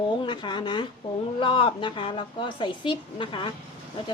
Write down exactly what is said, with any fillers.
โค้งนะคะนะโค้งรอบนะคะแล้วก็ใส่ซิปนะคะเราจะ